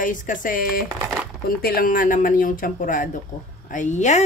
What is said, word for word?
Guys, kasi kunti lang nga naman yung champurado ko. Ayan.